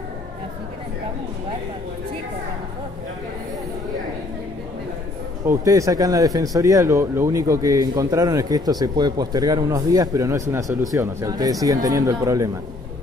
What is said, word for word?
Así que necesitamos un lugar para los chicos, para nosotros. Ustedes acá en la Defensoría lo, lo único que encontraron es que esto se puede postergar unos días, pero no es una solución, o sea, ustedes siguen teniendo el problema.